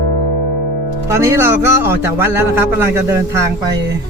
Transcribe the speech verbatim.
ตอนนี้เราก็ออกจากวัดแล้วนะครับกำลังจะเดินทางไป